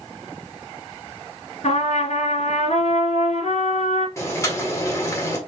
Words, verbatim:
(no speech)